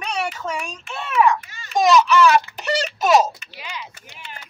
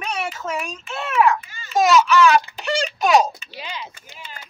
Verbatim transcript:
clean air for our people. Yes, yes.